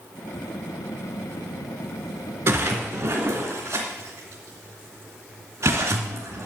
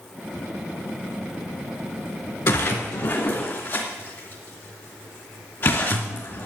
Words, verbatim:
(no speech)